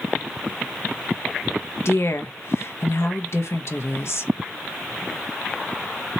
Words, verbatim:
Dear, and how different it is.